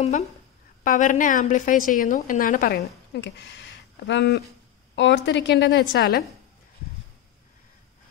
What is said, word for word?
ുമ്പം പവറിനെ ആംപ്ലിഫൈ ചെയ്യുന്നു എന്നാണ് പറയുന്നത്. ഓക്കെ, അപ്പം ഓർത്തിരിക്കേണ്ടതെന്ന് വെച്ചാൽ